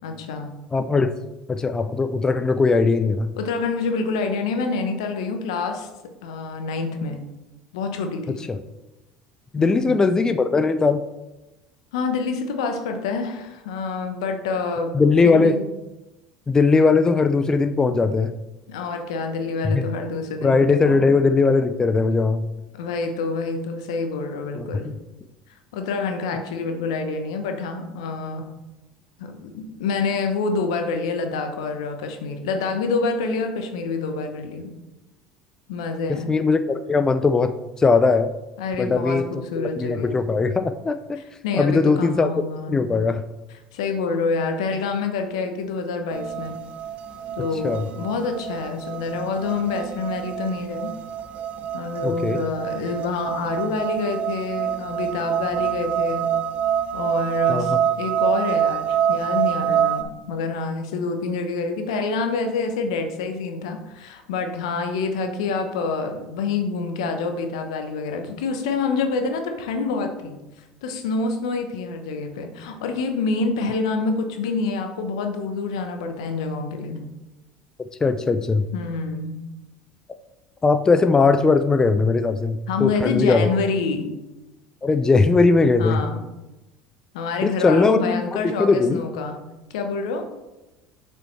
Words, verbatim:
अच्छा। आप अड़ अच्छा, आपको तो उत्तराखंड का कोई आइडिया नहीं है ना। उत्तराखंड मुझे बिल्कुल आइडिया नहीं है, मैं नैनीताल गई हूँ क्लास नाइन्थ में, बहुत छोटी थी। अच्छा, दिल्ली से तो नजदीक ही पड़ता है नैनीताल। हाँ दिल्ली से तो पास पड़ता है, बट दिल्ली वाले दिल्ली वाले तो हर दूसरे दिन पहुंच जाते हैं। और क्या, दिल्ली वाले तो हर दूसरे दिन फ्राइडे पहुंच जाते सैटरडे को हैं। दिल्ली वाले दिखते रहते हैं मुझे वहाँ। वही तो, वही तो सही बोल रहे हो बिल्कुल। उत्तराखंड का एक्चुअली बिल्कुल आइडिया नहीं है, बट हाँ अ, मैंने वो दो बार कर लिया, लद्दाख और कश्मीर। लद्दाख भी दो बार कर लिया और कश्मीर भी दो बार कर लिया। मज़े हैं। कश्मीर मुझे करने का मन तो बहुत ज्यादा है, अरे बट अभी बहुत तो खूबसूरत नहीं जगह कुछ हो है। पाएगा। नहीं अभी अभी तो तो दो तीन कहाँ साल तक होगा। नहीं हो पाएगा। सही बोल रहे हो यार, पहलगाम में करके आई थी दो हज़ार बाईस में। तो अच्छा। बहुत अच्छा है, सुंदर है। और तो हम वैष्णो वैली तो नहीं गए, हम ओके। लोग अ, वहाँ आरू वैली गए थे, अ, बेताब वैली गए थे, और अ, हाँ हाँ। एक और है यार, याद नहीं आ रहा नाम, मगर हाँ ऐसे दो तीन जगह गई थी। पहलगाम वैसे ऐसे डेड सा ही सीन था, बट हाँ ये था कि आप अ, वहीं घूम के आ जाओ बेताब वैली वगैरह, क्योंकि उस टाइम हम जब गए थे ना तो ठंड बहुत थी, तो स्नो स्नो ही थी हर जगह पे। और ये मेन पहलगाम में कुछ भी नहीं है, आपको बहुत दूर दूर जाना पड़ता है इन जगहों के लिए। अच्छा अच्छा अच्छा। हम्म। आप तो ऐसे मार्च वर्च में गए होंगे मेरे हिसाब से, हम तो गए थे ठंड भी ज्यादा होगी। जनवरी। अरे जनवरी में गए थे? हाँ, हमारे फिर घर वालों चलना को वलना भयंकर देखा शौक तो है स्नो सही। का। क्या बोल रहे हो?